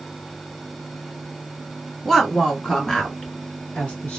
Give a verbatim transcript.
"What won't come out?" asked the